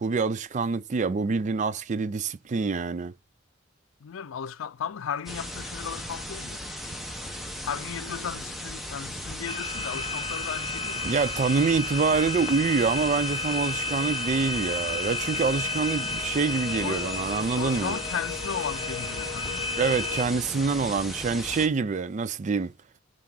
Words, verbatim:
Bu bir alışkanlık değil ya. Bu bildiğin askeri disiplin yani. Bilmiyorum, alışkan tam da her gün yaptığın şeyler alışkanlık değil mi? Her gün yapıyorsan disiplin, yani disiplin diyebilirsin de alışkanlıkları da aynı şey değil mi? Ya tanımı itibariyle de uyuyor ama bence tam alışkanlık değil ya. Ya çünkü alışkanlık şey gibi geliyor Ama bana, anladın mı? alışkanlık kendisine olan bir şey gibi geliyor sanki. Evet, kendisinden olan bir şey. Yani şey gibi, nasıl diyeyim?